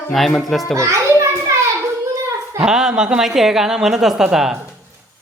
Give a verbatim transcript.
नाही म्हटलंस तर बघ. हा माका माहिती आहे गाणं म्हणत असतात. हा